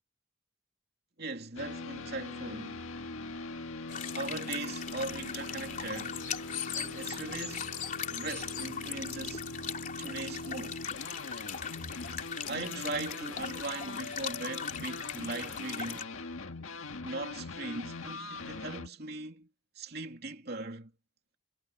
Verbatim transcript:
Yes, that's insightful. Our days are interconnected, and yesterday's rest influences today's mood. I try to unwind before bed with light reading, not screens. It helps me sleep deeper.